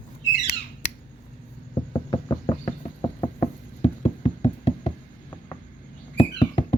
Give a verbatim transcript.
(no speech)